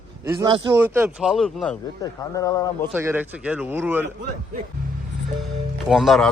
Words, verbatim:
İznasıl çalıyor bunlar. Kameralardan olsa gerekecek. Gel vur öyle. Tuğanlar